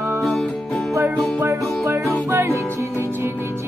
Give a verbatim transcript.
(no speech)